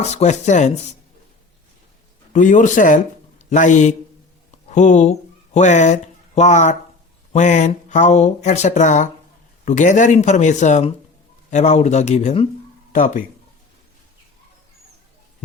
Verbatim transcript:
ask questions to yourself like who, where, what, when, how, et cetera to gather information about the given topic.